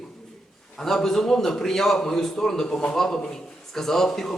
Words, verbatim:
Вона, безумовно, прийняла б мою сторону, допомогла б мені, сказала б тихо